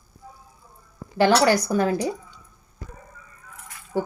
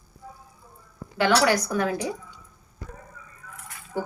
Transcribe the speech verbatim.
బెల్లం కూడా వేసుకుందామండి.